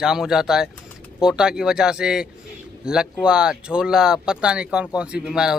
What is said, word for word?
जाम हो जाता है। पोटा की वजह से लकवा, झोला, पता नहीं कौन कौन सी बीमारी